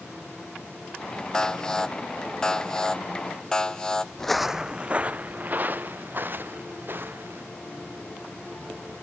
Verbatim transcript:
(no speech)